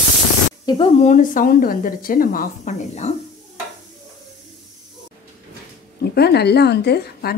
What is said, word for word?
இப்போ மூணு சவுண்ட் வந்துருச்சு, நம்ம ஆஃப் பண்ணிடலாம். இப்போ நல்லா வந்து